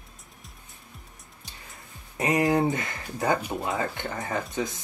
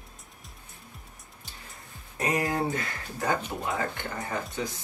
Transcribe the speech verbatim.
And that black, I have to